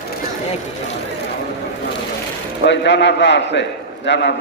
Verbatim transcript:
ওই জানাজা আছে, জানাজা